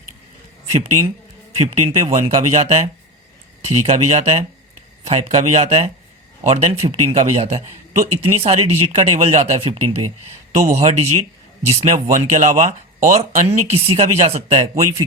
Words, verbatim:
Fifteen, fifteen पे one का भी जाता है, थ्री का भी जाता है, फाइव का भी जाता है और देन फिफ्टीन का भी जाता है। तो इतनी सारी डिजिट का टेबल जाता है फिफ्टीन पे। तो वह डिजिट जिसमें वन के अलावा और अन्य किसी का भी जा सकता है, कोई